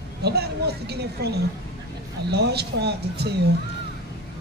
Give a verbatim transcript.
Nobody wants to get in front of a large crowd to tell